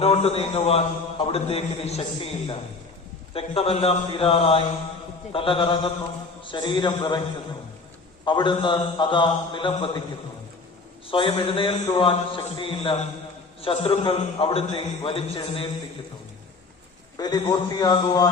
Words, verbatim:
മുന്നോട്ട് നീങ്ങുവാൻ അവിടുത്തേക്ക് ഇനി ശക്തിയില്ല. രക്തമെല്ലാം തീരാറായി, തല കറങ്ങുന്നു, ശരീരം വിറയ്ക്കുന്നു. അവിടുന്ന് അതാ നിലം പതിക്കുന്നു. സ്വയം എഴുന്നേൽക്കുവാൻ ശക്തിയില്ല. ശത്രുക്കൾ അവിടുത്തെ വലിച്ചെഴുന്നേൽപ്പിക്കുന്നു. ബലി പൂർത്തിയാകുവാൻ